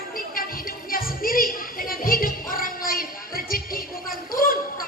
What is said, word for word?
Gantikan hidupnya sendiri dengan hidup orang lain. Rezeki bukan turun